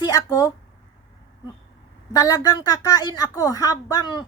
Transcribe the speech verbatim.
Si ako, talagang kakain ako habang